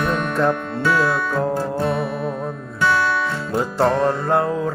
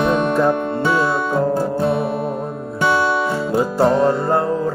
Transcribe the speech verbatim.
เหมือนกับเมื่อก่อนเมื่อตอนเรา